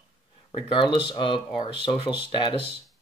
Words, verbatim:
regardless of our social status,